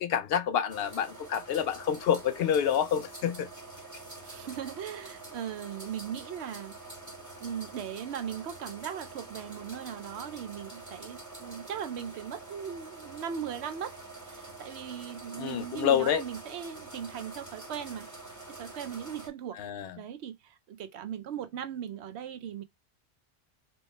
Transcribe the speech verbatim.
cái cảm giác của bạn là bạn có cảm thấy là bạn không thuộc với cái nơi đó không? Ờ, mình nghĩ là, ừm, để mà mình có cảm giác là thuộc về một nơi nào đó thì mình phải chắc là mình phải mất năm mười năm mất. Tại vì mình Ừm, như cũng mình lâu nói là đấy. mình sẽ hình thành theo thói quen mà, cái thói quen với những gì thân thuộc. À. Đấy, thì kể cả mình có một năm mình ở đây thì mình